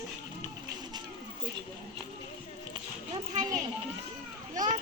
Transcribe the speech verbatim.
No,